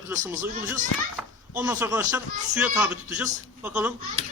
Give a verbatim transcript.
pırasımızı uygulayacağız. Ondan sonra arkadaşlar suya tabi tutacağız. Bakalım